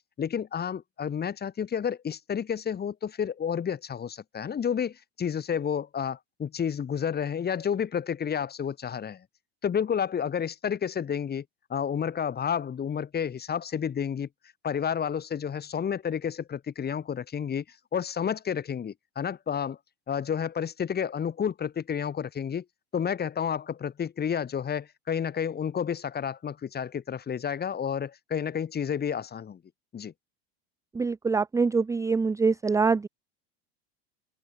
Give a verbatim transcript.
लेकिन अम, अ, मैं चाहती हूँ कि अगर इस तरीके से हो तो फिर और भी अच्छा हो सकता है ना, जो भी चीज़ों से वो अ, चीज़ गुज़र रहे हैं या जो भी प्रतिक्रिया आपसे वो चाह रहे हैं। तो बिल्कुल आप अगर इस तरीके से देंगी अ, उम्र का अभाव उम्र के हिसाब से भी देंगी, परिवार वालों से जो है सौम्य तरीके से प्रतिक्रियाओं को रखेंगी और समझ के रखेंगी, है ना? प अ, जो है परिस्थिति के अनुकूल प्रतिक्रियाओं को रखेंगी, तो मैं कहता हूँ आपका प्रतिक्रिया जो है कहीं न कहीं उनको भी सकारात्मक विचार की तरफ ले जाएगा और कहीं न कहीं चीज़ें भी आसान होंगी। जी। बिल्कुल, आपने जो भी ये मुझे सलाह दी